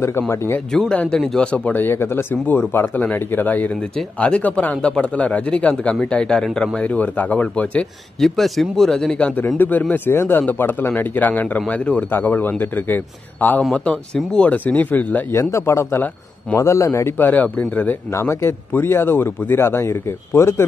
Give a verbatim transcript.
இருக்க மாட்டீங்க. Jude Anthony ஜோசப்போட இயக்கத்துல சிம்பு ஒரு படத்துல நடிக்கிறதா இருந்துச்சு. அதுக்கப்புறம் அந்த படத்துல ரஜினிகாந்த் கமிட் ஆயிட்டாருன்ற மாதிரி ஒரு தகவல் போச்சு. இப்ப சிம்பு ரஜினிகாந்த் ரெண்டு பேருமே சேர்ந்து அந்த படத்துல நடிக்கிறாங்கன்ற மாதிரி ஒரு தகவல் வந்துட்டு இருக்கு. ஆக மொத்தம் சிம்புவோட சினி ஃபீல்ட்ல எந்த படத்துல முதல்ல நடிப்பாரு அப்படின்றது நமக்கே புரியாத ஒரு புதிரா தான் இருக்கு. பொறுத்து